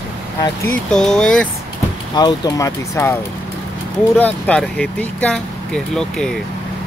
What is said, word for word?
Aquí todo es automatizado, pura tarjetica, que es lo que